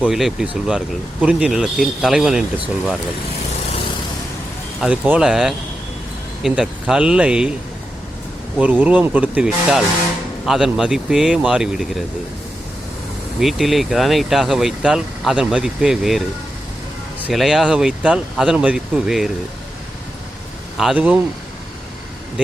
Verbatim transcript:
கோயிலை எப்படி சொல்வார்கள், குறிஞ்சி நிலத்தின் தலைவன் என்று சொல்வார்கள். அதுபோல இந்த கல்லை ஒரு உருவம் கொடுத்து விட்டால் அதன் மதிப்பே மாறிவிடுகிறது. வீட்டிலே கிரானைட்டாக வைத்தால் அதன் மதிப்பே வேறு, சிலையாக வைத்தால் அதன் மதிப்பு வேறு. அதுவும்